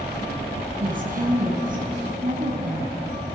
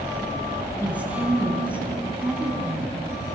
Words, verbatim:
It's ten years. Happy birthday.